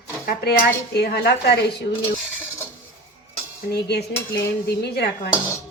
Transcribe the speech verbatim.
આપણે આ રીતે હલાવતા રહીશું અને ગેસની ફ્લેમ ધીમી જ રાખવાની.